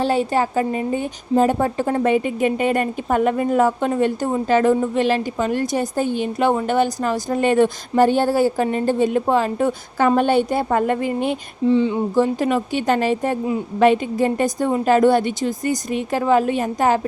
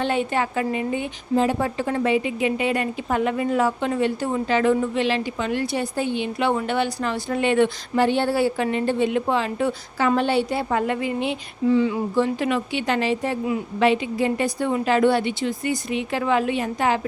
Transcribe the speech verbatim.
అయితే అక్కడి నుండి మెడ పట్టుకుని బయటికి గెంటేయడానికి పల్లవిని లాక్కొని వెళ్తూ ఉంటాడు. నువ్వు ఇలాంటి పనులు చేస్తే ఈ ఇంట్లో ఉండవలసిన అవసరం లేదు, మర్యాదగా ఇక్కడి నుండి వెళ్ళిపో అంటూ కమల్ అయితే పల్లవిని గొంతు నొక్కి తనైతే బయటికి గెంటేస్తూ ఉంటాడు. అది చూసి శ్రీకర్ వాళ్ళు ఎంత